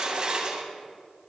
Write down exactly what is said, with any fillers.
(no speech)